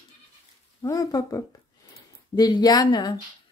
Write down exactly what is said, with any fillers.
Hop, hop, hop. Des lianes.